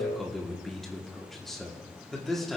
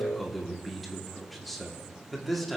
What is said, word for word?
difficult it would be to approach the soul. But this time